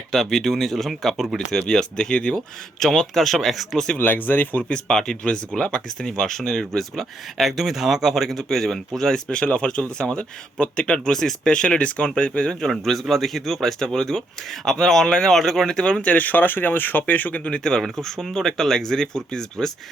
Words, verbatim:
একটা ভিডিও নিয়ে চলে আসলাম কাপড় বিডি থেকে বিয়াস দেখিয়ে দিব চমৎকার সব exclusive luxury four piece party ড্রেসগুলো, পাকিস্তানি ভার্সনের ড্রেসগুলো একদমই ধামাকা অফারে কিন্তু পেয়ে যাবেন। পূজার স্পেশাল অফার চলতেছে আমাদের, প্রত্যেকটা ড্রেসে স্পেশালি ডিসকাউন্ট প্রাইস পেয়ে যাবেন। চলুন ড্রেসগুলো দেখিয়ে দিব, প্রাইসটা বলে দিব। আপনারা অনলাইনে অর্ডার করে নিতে পারবেন, চাইলে সরাসরি আমাদের শপে এসেও কিন্তু নিতে পারবেন। খুব সুন্দর একটা লাক্সারি ফোর পিস ড্রেস,